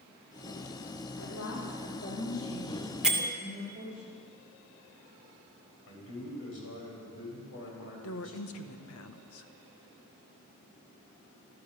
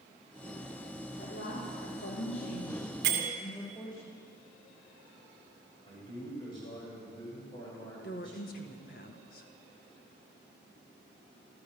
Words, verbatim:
Your instrument panels.